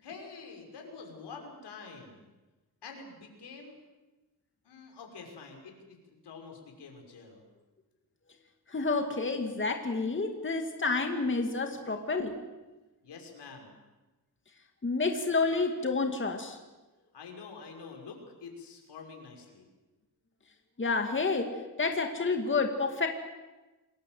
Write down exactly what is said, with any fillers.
Hey, that was one time. And it became. Mm, okay, fine. It, it, it almost became a jail. Okay, exactly. This time measures properly. Yes, ma'am. Mix slowly, don't rush. I know, I know. Look, it's forming nicely. Yeah, hey, that's actually good. Perfect.